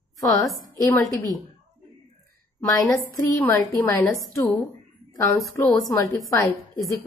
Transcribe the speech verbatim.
First, A multi B. Minus three multi minus two, counts close, multi five is equal